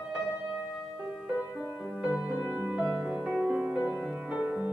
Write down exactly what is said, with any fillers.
(no speech)